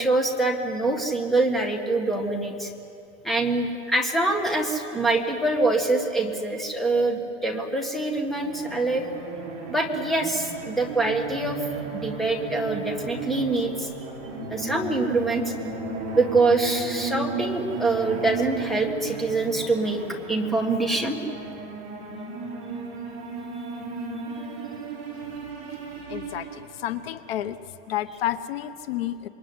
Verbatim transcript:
shows that no single narrative dominates. And as long as multiple voices exist, uh, democracy remains alive. But yes, the quality of debate uh, definitely needs uh, some improvements because shouting uh, doesn't help citizens to make informed decision. Exactly. Something else that fascinates me